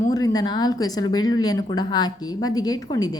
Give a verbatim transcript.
ಮೂರರಿಂದ ನಾಲ್ಕು ಎಸಳು ಬೆಳ್ಳುಳ್ಳಿಯನ್ನು ಕೂಡ ಹಾಕಿ ಬದಿಗೆ ಇಟ್ಕೊಂಡಿದ್ದೇನೆ.